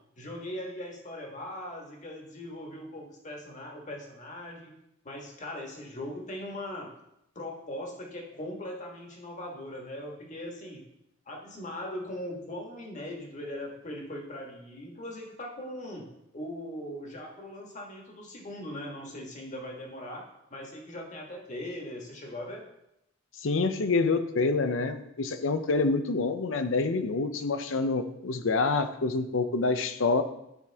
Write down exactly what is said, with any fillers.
Joguei ali a história básica, desenvolvi um pouco o personagem, mas, cara, esse jogo tem uma proposta que é completamente inovadora, né? Eu fiquei, assim, abismado com o quão inédito ele, era, ele foi pra mim. Inclusive, tá com o, já pro lançamento do segundo, né? Não sei se ainda vai demorar, mas sei que já tem até trailer. Você chegou a ver? Sim, eu cheguei a ver o trailer, né? Isso aqui é um trailer muito longo, né? dez minutos, mostrando os gráficos, um pouco da história.